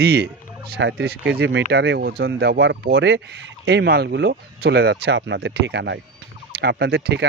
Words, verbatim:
দিয়ে সাঁত্রিশ কেজি মিটারে ওজন দেওয়ার পরে এই মালগুলো চলে যাচ্ছে আপনাদের ঠিকানায়। আপনাদের ঠিকানা